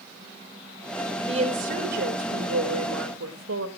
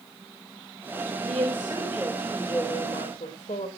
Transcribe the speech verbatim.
The insurgents were floor